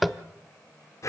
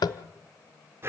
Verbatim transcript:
(no speech)